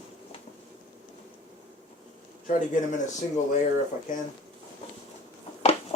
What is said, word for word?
Try to get them in a single layer if I can.